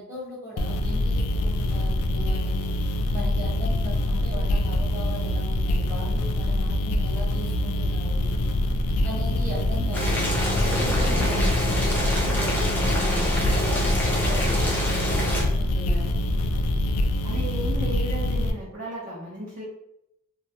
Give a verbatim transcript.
పెద్దోళ్ళు కూడా ఏంటి చెప్తూ ఉంటారు వాళ్ళని మనకి అర్థం కాదు. అంటే వాళ్ళ హావభావాలు ఎలా ఉన్నాయి, వాళ్ళు మన మాటని ఎలా తీసుకుంటున్నారు అనేది అర్థం కాదు. అని నేను ఎప్పుడైనా గమనించి